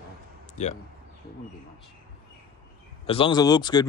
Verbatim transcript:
Yeah. Um, it wouldn't be much. As long as it looks good.